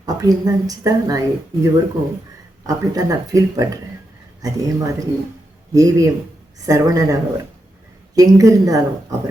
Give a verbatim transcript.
அப்படி இருந்துச்சு தான் நான் இது வரைக்கும் அப்படி தான் நான் ஃபீல் பண்ணுறேன். அதே மாதிரி ஏவிஎம் சரவணன் அவர் எங்கே இருந்தாலும் அவர்